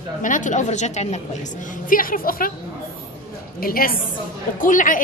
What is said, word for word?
معناته الاوفر جت عندنا كويس. في احرف اخرى الاس وكل